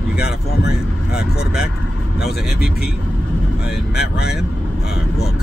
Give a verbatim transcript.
You got a former uh, quarterback that was an M V P, uh, and Matt Ryan. Uh, well,